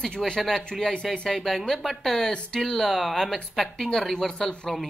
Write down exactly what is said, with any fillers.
situation actually I C I C I Bank में, but uh, still uh, I am expecting a reversal from